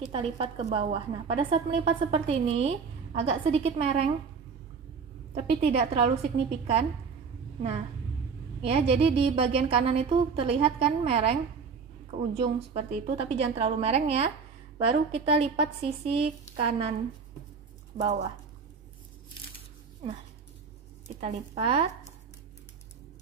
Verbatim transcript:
kita lipat ke bawah. Nah, pada saat melipat seperti ini agak sedikit mereng, tapi tidak terlalu signifikan. Nah, ya, jadi di bagian kanan itu terlihat kan mereng ke ujung seperti itu, tapi jangan terlalu mereng ya. Baru kita lipat sisi kanan bawah. Nah, kita lipat